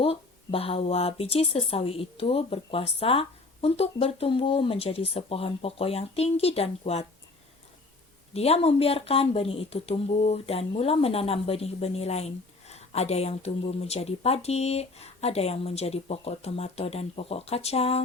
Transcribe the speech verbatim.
bahwa biji sesawi itu berkuasa untuk bertumbuh menjadi sepohon pokok yang tinggi dan kuat. Dia membiarkan benih itu tumbuh dan mula menanam benih-benih lain. Ada yang tumbuh menjadi padi, ada yang menjadi pokok tomato dan pokok kacang,